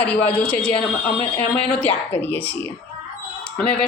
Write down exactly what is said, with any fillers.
રિવાજો છે જે અમે અમે એનો ત્યાગ કરીએ છીએ. અમે